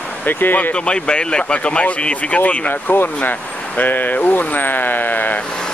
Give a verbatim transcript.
E che quanto mai bella e quanto mai significativa. Con, con eh, un... Eh,